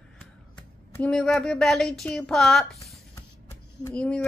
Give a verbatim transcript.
Let me rub your belly too, Pops. Let me rub